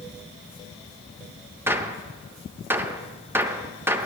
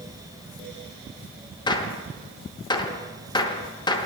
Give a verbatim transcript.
(no speech)